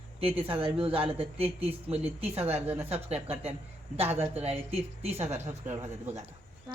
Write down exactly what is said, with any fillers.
तेहतीस हजार व्ह्यूज आलं तर तेहतीस म्हणजे तीस हजार जण सबस्क्राईब करतात, दहा हजार तर तीस तीस हजार सबस्क्राईब होतात बघा आता.